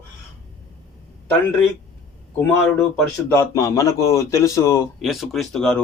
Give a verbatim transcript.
తండ్రి, కుమారుడు, పరిశుద్ధాత్మ. మనకు తెలుసు యేసుక్రీస్తు గారు